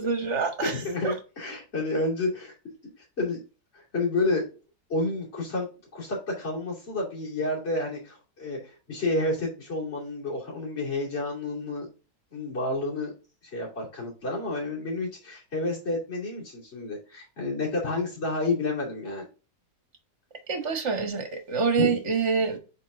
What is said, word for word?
şu an. Yani önce hani, hani böyle onun kursak kursakta kalması da bir yerde hani e, bir şeye heves etmiş olmanın, bir, onun bir heyecanını, varlığını şey yapar, kanıtlar ama benim, benim hiç hevesle etmediğim için şimdi yani ne kadar hangisi daha iyi bilemedim yani. E boş ver işte. Oraya e,